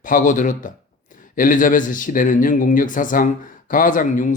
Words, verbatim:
파고들었다. 엘리자베스 시대는 영국 역사상 가장 융